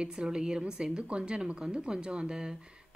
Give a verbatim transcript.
சீட்ஸில் உள்ள ஈரமும் சேர்ந்து கொஞ்சம் நமக்கு வந்து கொஞ்சம் அந்த